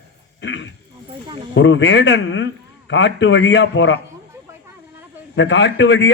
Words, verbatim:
ஒரு வேடன் காட்டு வழியா போறான். இந்த காட்டு வழியா